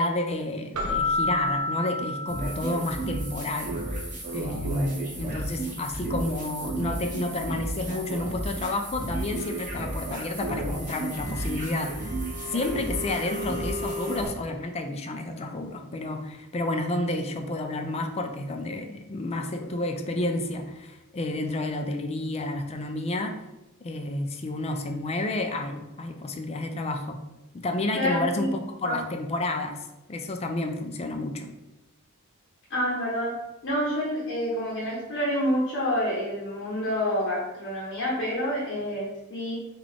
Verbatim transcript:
de, de girar, ¿no? De que es como todo más temporal. Eh, entonces, así como no, te, no permaneces mucho en un puesto de trabajo, también siempre está la puerta abierta para encontrar otra posibilidad. Siempre que sea dentro de esos rubros, obviamente hay millones de otros rubros, pero, pero bueno, es donde yo puedo hablar más porque es donde más tuve experiencia eh, dentro de la hotelería, la gastronomía. Eh, si uno se mueve, hay, hay posibilidades de trabajo. También hay que moverse un poco por las temporadas, eso también funciona mucho. Ah, perdón. No, yo eh, como que no exploré mucho el mundo gastronomía, pero eh, sí